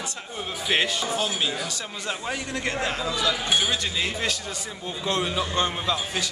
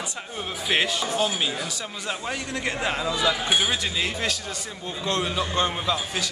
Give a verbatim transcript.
tattoo of a fish on me, and someone was like, why are you going to get that? And I was like, because originally fish is a symbol of going, not going without fish.